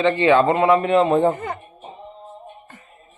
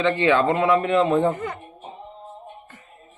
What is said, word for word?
এটা কি রাবণ মানাবি না মহিলা